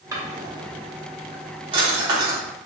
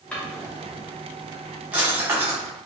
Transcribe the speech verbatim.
(no speech)